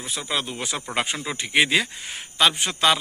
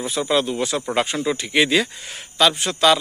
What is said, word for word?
বছৰৰ পৰা দুবছৰ প্ৰডাকশ্যনটো ঠিকেই দিয়ে তাৰপিছত তাৰ